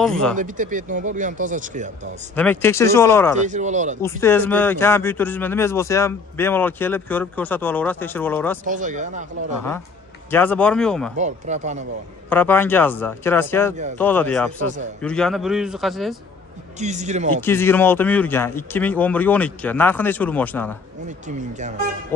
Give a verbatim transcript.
Bunda bitta petno bor, u ham toza chiqyapti hozir. Demak, tekshirish olaveradi. Tekshirib olaveradi. Ustezmi, kompyuterizmi, nimangiz bo'lsa ham bemalol kelib, ko'rib, ko'rsatib olaverasiz, tekshirib olaverasiz. Tozaga aniq qilaveradi. Gazi bormi, yo'qmi? Bor, propani bor. Propan gazda. Kraska toza deyapsiz. Yurgani bir yuz qancha deysiz? ikki yuz yigirma olti. ikki yuz yigirma olti ming yurgan. ikki ming o'n bir ga o'n ikki. Narxi necha pul mashinani? o'n ikki ming kam.